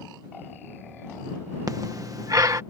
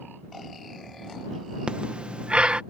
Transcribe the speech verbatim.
(no speech)